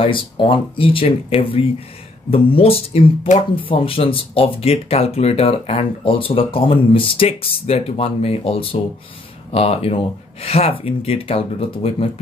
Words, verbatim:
on each and every the most important functions of gate calculator and also the common mistakes that one may also uh, you know have in gate calculator. तो वो एक मैं